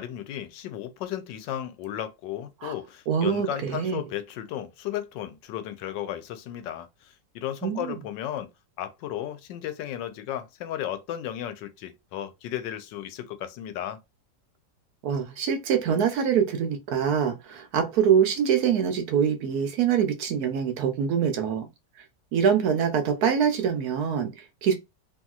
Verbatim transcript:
발입률이 십오 퍼센트 이상 올랐고 또 와 연간 탄소 그래. 배출도 수백 톤 줄어든 결과가 있었습니다. 이런 성과를 음. 보면 앞으로 신재생 에너지가 생활에 어떤 영향을 줄지 더 기대될 수 있을 것 같습니다. 와 실제 변화 사례를 들으니까 앞으로 신재생 에너지 도입이 생활에 미치는 영향이 더 궁금해져. 이런 변화가 더 빨라지려면